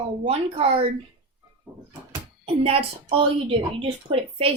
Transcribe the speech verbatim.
one card, and that's all you do. You just put it face